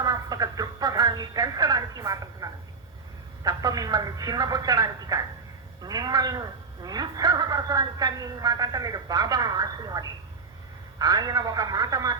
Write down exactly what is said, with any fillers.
భావనాత్మక దృక్పథాన్ని పెంచడానికి మాట్లాడుతున్నాను తప్ప మిమ్మల్ని చిన్నబుచ్చడానికి కాదు, మిమ్మల్ని నిరుత్సాహపరచడానికి కానీ ఈ మాట అంటలేదు. బాబా ఆశయం అది. ఆయన ఒక మాట మాట